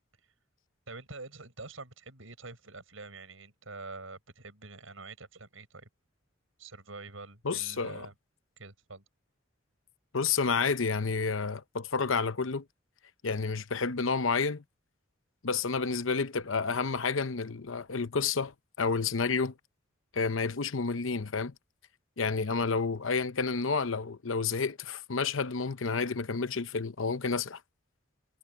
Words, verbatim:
طب انت انت انت اصلا بتحب ايه طيب في الافلام؟ يعني انت بتحب نوعية افلام ايه طيب؟ سيرفايفل بص ال كده، اتفضل. بص انا عادي يعني آه، بتفرج على كله. يعني مش بحب نوع معين. بس انا بالنسبه لي بتبقى اهم حاجه ان ال- القصه او السيناريو آه، ما يبقوش مملين، فاهم؟ يعني انا لو ايا كان النوع، لو لو زهقت في مشهد ممكن عادي ما اكملش الفيلم او ممكن اسرح.